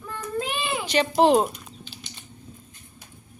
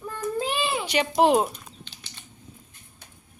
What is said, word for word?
చెప్పు.